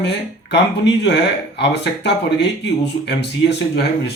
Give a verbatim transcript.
में कंपनी जो है आवश्यकता पड़ गई कि उस एमसीए से जो है